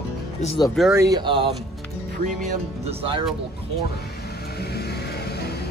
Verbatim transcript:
This is a very um, premium, desirable corner.